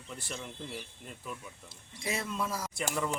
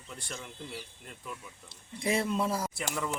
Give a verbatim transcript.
పరిసరానికి నేను తోడ్పడతాను. మన చంద్రబాబు